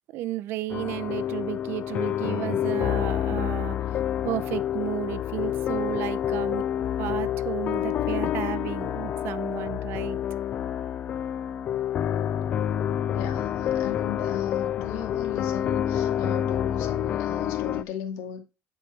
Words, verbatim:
In rain, and it will be it will give us a, a perfect mood. It feels so like um at home that we are having with someone, right? Yeah, and uh, do you ever listen uh, to some uh, storytelling poem?